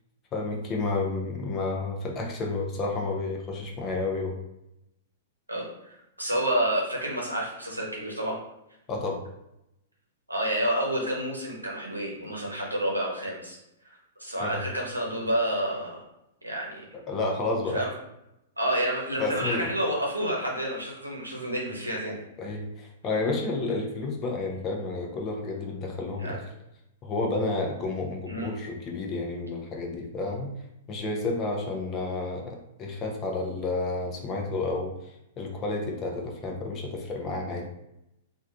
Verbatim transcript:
فميكي ما, ما في الأكشن بصراحة ما بيخشش معايا أوي. اه بس هو فاكر مثلا، عارف المسلسل الكبير طبعا. اه طبعا. اه يعني هو اول كام موسم كانوا حلوين، مثلا لحد الرابع او الخامس. بس مع اخر كام سنه دول بقى يعني لا خلاص بقى. فاهم. اه يعني لما بس تعملوا حاجه حلوه وقفوها لحد هنا، مش لازم مش لازم نهبط فيها تاني. أيوة. ما يا باشا ال- الفلوس بقى يعني فاهم، يعني كل الحاجات دي بتدخل لهم يعني دخل. هو بنى جمهور, جمهور امم كبير يعني من الحاجات دي، فمش هيسيبها عشان آه، يخاف على ال- سمعته أو الكواليتي بتاعت الأفلام، فمش هتفرق معاه عادي.